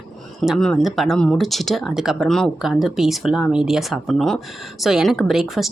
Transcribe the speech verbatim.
நம்ம வந்து படம் முடிச்சுட்டு அதுக்கப்புறமா உட்காந்து பீஸ்ஃபுல்லாக அமைதியாக சாப்பிட்ணும். ஸோ எனக்கு பிரேக்ஃபாஸ்ட்